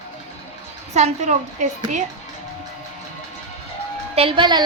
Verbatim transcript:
సంతూర్ ఒక టేస్టీ తెల్బల్